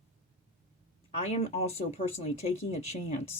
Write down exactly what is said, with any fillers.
I am also personally taking a chance